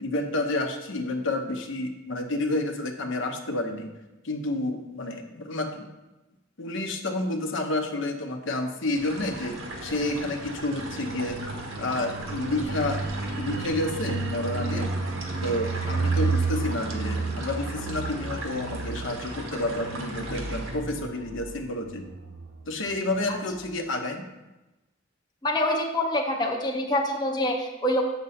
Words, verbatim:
ইভেন্টটা যে আসছি ইভেন্টটা বেশি মানে দেরি হয়ে গেছে দেখে আমি আর আসতে পারিনি। কিন্তু মানে ঘটনা কি, পুলিশ তখন বলতেছে আমরা আসলে তোমাকে আনছি এই জন্য যে সে এখানে কিছু হচ্ছে গিয়ে লিখা লিখে গেছে মরার আগে। তো আমি তো বুঝতেছি না যে আমরা বুঝতেছি না তুমি হয়তো আমাকে সাহায্য করতে পারবা, তুমি কিন্তু একজন প্রফেসর রিলিজিয়াস সিম্বলজি। তো সে এইভাবে আর কি হচ্ছে গিয়ে আগায়। মানে ওই যে কোন লেখাটা, ওই যে লেখা ছিল যে ওই লোক